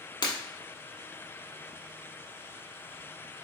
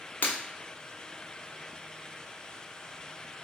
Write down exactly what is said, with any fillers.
(no speech)